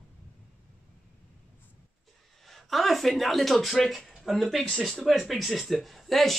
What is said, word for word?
I think that little trick, and the big sister, where's big sister? There she